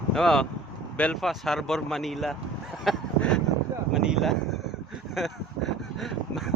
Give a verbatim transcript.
Oh, Belfast Harbor, Manila. Manila.